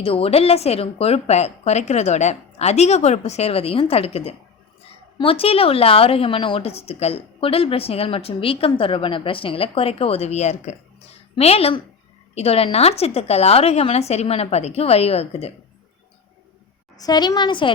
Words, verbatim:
இது உடலில் சேரும் கொழுப்பை குறைக்கிறதோட அதிக கொழுப்பு சேர்வதையும் தடுக்குது. மொச்சையில் உள்ள ஆரோக்கியமான ஊட்டச்சத்துக்கள் குடல் பிரச்சனைகள் மற்றும் வீக்கம் தொடர்பான பிரச்சனைகளை குறைக்க உதவியாக இருக்குது. மேலும் இதோட நார்ச்சத்துக்கள் ஆரோக்கியமான செரிமான பாதைக்கு வழிவகுக்குது. செரிமான செயல்